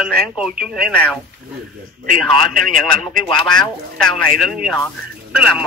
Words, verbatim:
lên án cô chú như thế nào thì họ sẽ nhận lãnh một cái quả báo sau này đến với họ, tức là